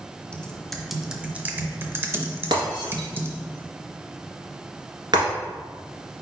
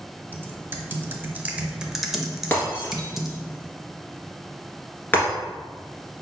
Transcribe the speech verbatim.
(no speech)